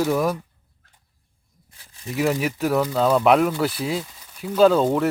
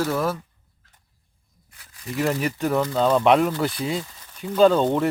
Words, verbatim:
잎들은 이런 잎들은 아마 마른 것이 흰과류가 오래